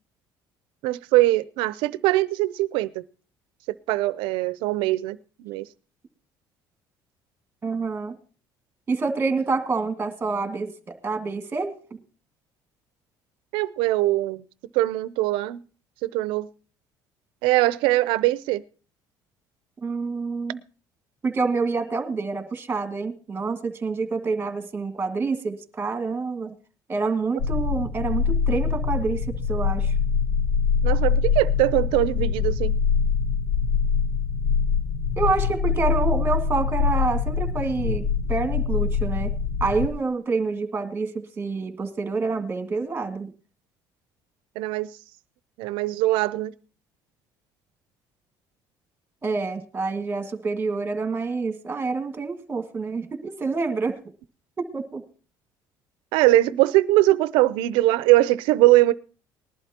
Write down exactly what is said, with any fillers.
Acho que foi. Ah, cento e quarenta e cento e cinquenta. Você paga é, só um mês, né? Um mês. Aham. E seu treino tá como? Tá só A, B, C- A, B e C? É, é, o instrutor montou lá, se tornou. É, eu acho que é A B C. Hum, porque o meu ia até o D, era puxado, hein? Nossa, tinha dia que eu treinava assim quadríceps, caramba. Era muito, era muito treino para quadríceps, eu acho. Nossa, mas por que que tá tão, tão dividido assim? Eu acho que é porque era, o meu foco era sempre foi perna e glúteo, né? Aí o meu treino de quadríceps e posterior era bem pesado. Era mais, era mais isolado, né? É, aí já a superior era mais. Ah, era um treino fofo, né? Você lembra? Ah, Helene, você começou a postar o vídeo lá, eu achei que você evoluiu muito.